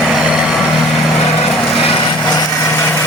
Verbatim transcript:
(no speech)